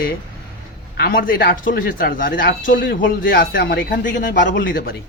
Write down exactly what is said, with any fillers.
আমার যে এটা আটচল্লিশের চার্জার, এটা আটচল্লিশ ভোল্ট যে আছে আমার, এখান থেকে কিন্তু আমি বারো ভোল্ট নিতে পারি।